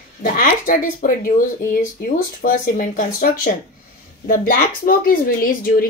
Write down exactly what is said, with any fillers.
The ash that is produced is used for cement construction. The black smoke is released during